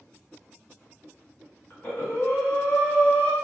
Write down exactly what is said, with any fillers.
(no speech)